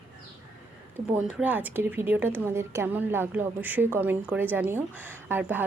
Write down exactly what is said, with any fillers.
তো বন্ধুরা, আজকের ভিডিওটা তোমাদের কেমন লাগলো অবশ্যই কমেন্ট করে জানিও। আর ভালো